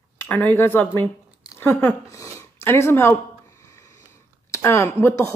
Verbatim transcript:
I know you guys love me. I need some help um, with the whole